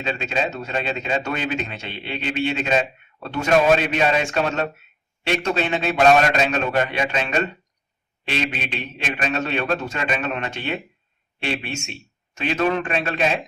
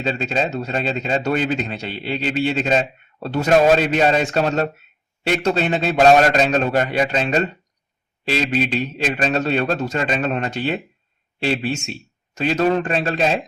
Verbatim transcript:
इधर दिख रहा है, दूसरा क्या दिख रहा है, दो ए बी दिखने चाहिए, एक ए बी ये दिख रहा है और दूसरा और ए बी आ रहा है। इसका मतलब एक तो कहीं ना कहीं बड़ा वाला ट्रायंगल होगा या ट्रायंगल ए बी डी, एक ट्रायंगल तो ये होगा, दूसरा ट्रायंगल होना चाहिए ए बी सी। तो ये दोनों ट्रायंगल क्या है,